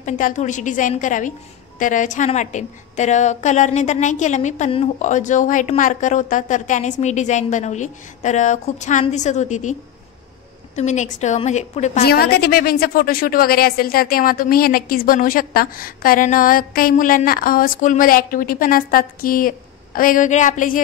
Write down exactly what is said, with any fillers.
पण त्याला थोडीशी डिझाईन करावी तर छान वाटेल. तर कलरने तर नाही केलं मी, पण जो व्हाईट मार्कर होता तर त्यानेच मी डिझाईन बनवली. तर खूप छान दिसत होती ती. तुम्ही नेक्स्ट म्हणजे पुढे जेव्हा कधी बेबींचं फोटोशूट वगैरे असेल तर तेव्हा तुम्ही हे नक्कीच बनवू शकता. कारण काही मुलांना स्कूलमध्ये ॲक्टिव्हिटी पण असतात की वेगवेगळे आपले जे